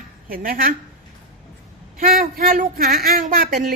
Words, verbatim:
เห็นไหมคะถ้าถ้าลูกค้าอ้างว่าเป็น